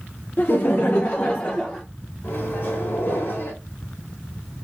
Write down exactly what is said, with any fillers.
(no speech)